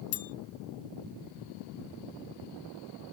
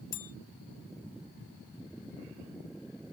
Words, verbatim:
(no speech)